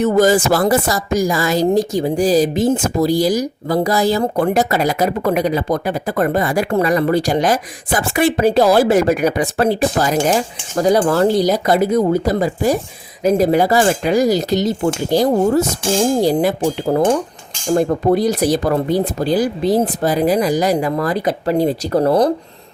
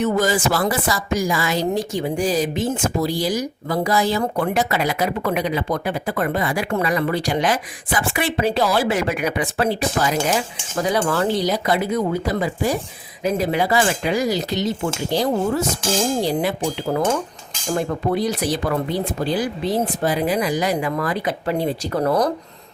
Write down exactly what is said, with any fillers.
Viewers வாங்க சாப்பிட்லாம். இன்றைக்கி வந்து பீன்ஸ் பொரியல், வெங்காயம், கொண்டக்கடலை, கருப்பு கொண்டக்கடலை போட்ட வெத்த குழம்பு. அதற்கு முன்னால் நம்மளுடைய சேனலை சப்ஸ்கிரைப் பண்ணிவிட்டு ஆல் பெல் பட்டனை ப்ரெஸ் பண்ணிவிட்டு பாருங்கள். முதல்ல வானிலையில் கடுகு, உளுத்தம்பருப்பு, ரெண்டு மிளகாய் வெட்டல் கிள்ளி போட்டிருக்கேன். ஒரு ஸ்பூன் எண்ணெய் போட்டுக்கணும். நம்ம இப்போ பொரியல் செய்ய போகிறோம், பீன்ஸ் பொரியல். பீன்ஸ் பாருங்கள், நல்லா இந்த மாதிரி கட் பண்ணி வச்சுக்கணும்.